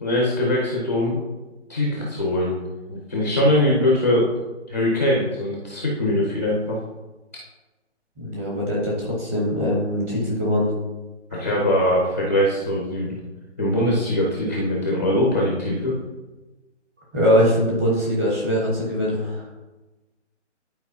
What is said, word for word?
neues Gewächshaus Titel zu holen. Finde ich schon irgendwie blöd für Harry Kane, so eine Zwickmühle viel einfach. Ja, aber der hat ja trotzdem ähm, einen Titel gewonnen. Okay, aber vergleichst du die, den Bundesliga-Titel mit dem Europa League-Titel? Ja, ich finde, Bundesliga ist schwerer zu gewinnen.